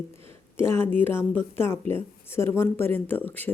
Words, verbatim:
त्याआधी रामभक्त आपल्या सर्वांपर्यंत अक्षर